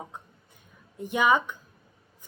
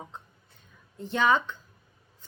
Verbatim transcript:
Як